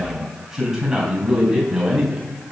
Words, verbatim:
Should it turn out you really did know anything,